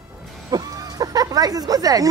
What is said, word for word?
Como é que vocês conseguem?